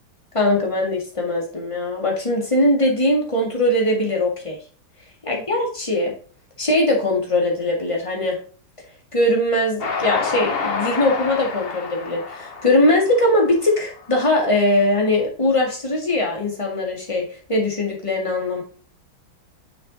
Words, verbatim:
Kanka ben de istemezdim ya. Bak şimdi senin dediğin kontrol edebilir, okey. Ya gerçi şey de kontrol edilebilir. Hani görünmezlik ya şey zihni okuma da kontrol edebilir. Görünmezlik ama bir tık daha e, hani uğraştırıcı ya insanların şey ne düşündüklerini anlam.